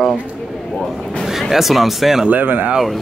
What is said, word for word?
That's what I'm saying, eleven hours.